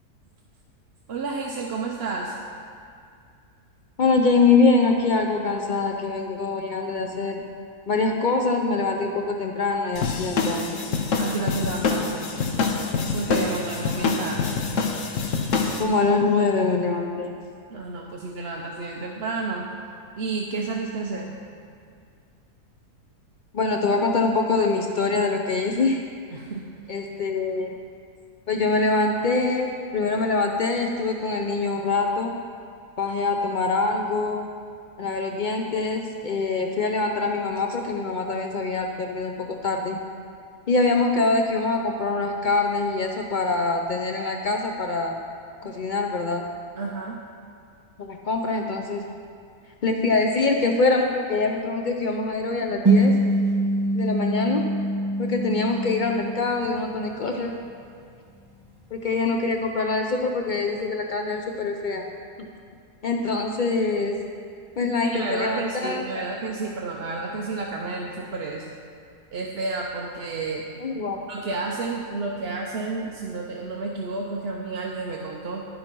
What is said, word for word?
Hola Hazel, ¿cómo estás? Hola Jamie, bien, aquí algo cansada que vengo llegando de hacer varias cosas, me levanté un poco temprano y así entonces, Tranquila, te la relajes. ¿Por qué te levantaste bien tarde? como a las nueve me levanté. No, no, pues si te levantaste bien temprano. ¿Y qué saliste a hacer? Bueno, te voy a contar un poco de mi historia, de lo que hice. Este, pues yo me levanté, primero me levanté, estuve con el niño un rato, bajé a tomar algo, a lavar los dientes, eh, fui a levantar a mi mamá porque mi mamá también se había dormido un poco tarde. Y habíamos quedado de que íbamos a comprar unas carnes y eso para tener en la casa para cocinar, ¿verdad? Ajá. Por las compras, entonces le fui a decir que fuéramos porque ella me prometió que íbamos a ir hoy a las diez de la mañana porque teníamos que ir al mercado y un montón de cosas. Porque ella no quería comprar nada del súper porque dice que la carne del súper es fea. Entonces, pues la Sí, la intenté verdad que sí, la verdad despertar. que sí, perdón, la verdad que sí, la carne del súper es, es fea porque Igual. lo que hacen, lo que hacen, si no, te- no me equivoco, que a mí alguien me contó,